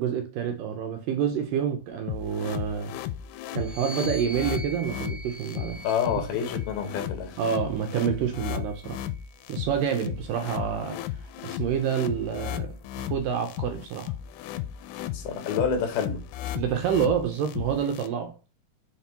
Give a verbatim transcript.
الجزء التالت او الرابع في جزء فيهم كانوا كان الحوار بدأ يمل كده ما كملتوش من بعدها. اه هو خليج منهم كده في الاخر. اه ما كملتوش من بعدها بصراحه، بس هو جامد بصراحه. اسمه ايه ده فوده عبقري بصراحه الصراحه، اللي هو اللي دخله اللي دخله اه بالظبط، ما هو ده اللي طلعه.